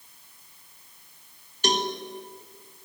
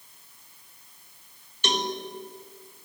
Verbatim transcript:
(no speech)